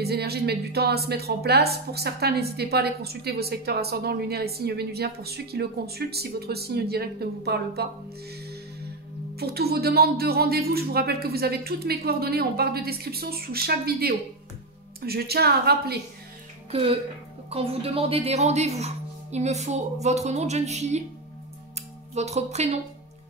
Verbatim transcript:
les énergies mettent du temps à se mettre en place. Pour certains, n'hésitez pas à aller consulter vos secteurs ascendants, lunaires et signes vénusiens pour ceux qui le consultent, si votre signe direct ne vous parle pas. Pour toutes vos demandes de rendez-vous, je vous rappelle que vous avez toutes mes coordonnées en barre de description sous chaque vidéo. Je tiens à rappeler que quand vous demandez des rendez-vous, il me faut votre nom de jeune fille, votre prénom,